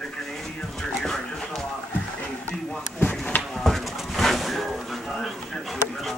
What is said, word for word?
The Canadians are here. I just saw a C one forty-one live.